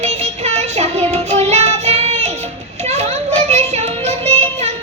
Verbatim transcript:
সাহেব